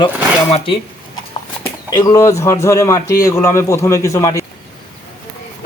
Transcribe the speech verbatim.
ইয়া মাটি, এগুলো ঝরঝরে মাটি। এগুলো আমি প্রথমে কিছু মাটি